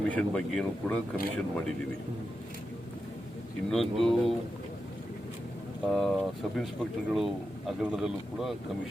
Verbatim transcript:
Commission ಬಗ್ಗೆನೂ ಕೂಡ commission ಮಾಡಿದ್ದೀವಿ. ಇನ್ನೊಂದು ಸಬ್ ಇನ್ಸ್ಪೆಕ್ಟರ್ಗಳು ಹಗರಣದಲ್ಲೂ ಕೂಡ ಕಮಿಷನ್